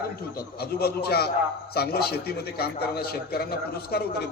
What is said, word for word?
ठेवतात, आजूबाजूच्या चांगलं शेतीमध्ये काम करणाऱ्या शेतकऱ्यांना पुरस्कार वगैरे